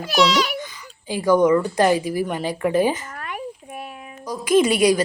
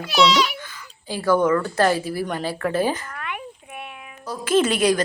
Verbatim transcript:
ಅಂದ್ಕೊಂಡು ಈಗ ಹೊರಡ್ತಾ ಇದ್ದೀವಿ ಮನೆ ಕಡೆ. ಓಕೆ, ಇಲ್ಲಿಗೆ ಇವತ್ತು